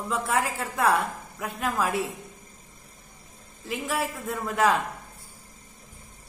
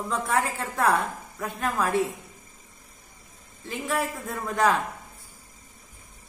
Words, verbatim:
ಒಬ್ಬ ಕಾರ್ಯಕರ್ತ ಪ್ರಶ್ನೆ ಮಾಡಿ ಲಿಂಗಾಯತ ಧರ್ಮದ